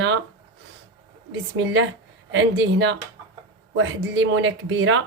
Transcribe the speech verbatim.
بسم الله. عندي هنا واحد الليمونه كبيره